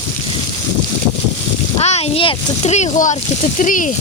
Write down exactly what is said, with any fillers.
А, нет, тут три горки, тут три.